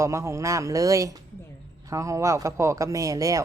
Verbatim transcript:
มาห้องน้ำเลยเขาห้องเว้ากับพ่อกับแม่แล้ว